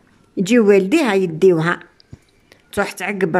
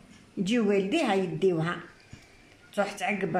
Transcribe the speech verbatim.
يجيو والديها يديوها تروح تعقب